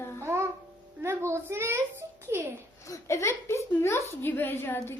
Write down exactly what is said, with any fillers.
Ama ne bulası neyse ki? Evet biz Mios gibi ecaldık.